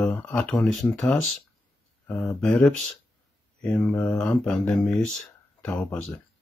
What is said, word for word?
ათონის მთას ბერებს იმ ამ პანდემიის თაობაზე.